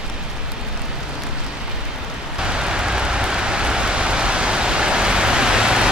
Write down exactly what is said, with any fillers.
(no speech)